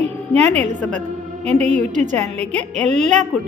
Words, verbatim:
ഞാൻ എലിസബത്ത്. എൻ്റെ യൂട്യൂബ് ചാനലിലേക്ക് എല്ലാ